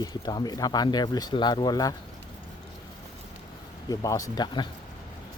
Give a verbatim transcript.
Kita ambil dah pandai boleh selaru lah. Dia bawa sedap lah.